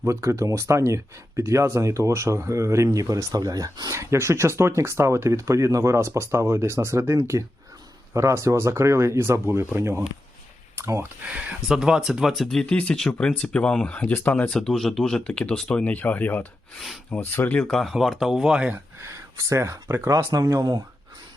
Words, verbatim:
в відкритому стані, підв'язаний, того що ремні переставляє. Якщо частотник ставити, відповідно ви раз поставили десь на серединки, раз його закрили і забули про нього. От. За двадцять - двадцять дві тисячі, в принципі, вам дістанеться дуже-дуже такий достойний агрегат. От. Сверлілка варта уваги, все прекрасно в ньому.